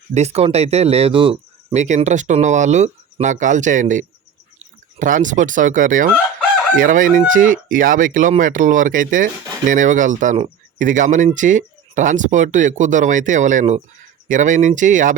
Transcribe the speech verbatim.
Discount అయితే లేదు. మీకు ఇంట్రెస్ట్ ఉన్నవాళ్ళు నాకు కాల్ చేయండి. ట్రాన్స్పోర్ట్ సౌకర్యం ఇరవై నుంచి యాభై కిలోమీటర్ల వరకు అయితే నేను ఇవ్వగలుగుతాను. ఇది గమనించి ట్రాన్స్పోర్ట్ ఎక్కువ దూరం అయితే ఇవ్వలేను. ఇరవై నుంచి యాభై